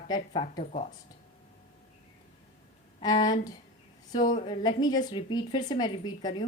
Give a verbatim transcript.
at factor cost. And so let me just repeat, फिर से मैं repeat कर रही हूँ